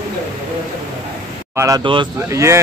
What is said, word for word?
हमारा दोस्त ये